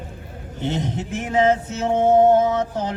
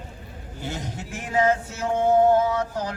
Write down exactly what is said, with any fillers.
اهدنا صراط